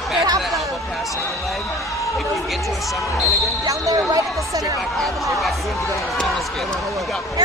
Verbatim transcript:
Back to that elbow pass on the leg. If you get to a summer in again, down there right at the center. Straight back, straight back.